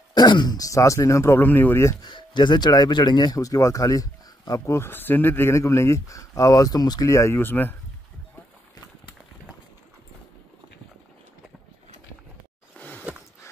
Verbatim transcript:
सांस लेने में प्रॉब्लम नहीं हो रही है। जैसे चढ़ाई पे चढ़ेंगे उसके बाद खाली आपको सीनरी देखने को मिलेंगी, आवाज़ तो मुश्किल ही आएगी उसमें।